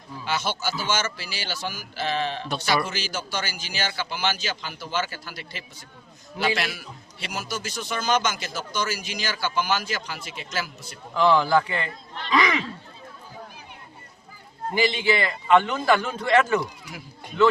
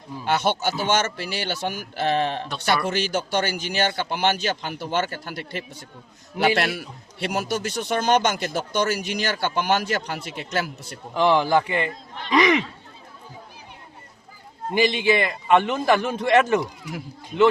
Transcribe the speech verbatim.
ahok atwar pini lason sakuri doktor engineer kapamanji aphantuwar ke thantik thep pasiku lapen Himonto Biswa Sharma bangke doktor engineer kapamanji aphansi ke claim pasiku oh lake nelige alun alun tu adlu